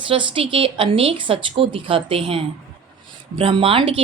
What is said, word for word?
सृष्टि के अनेक सच को दिखाते हैं। ब्रह्मांड के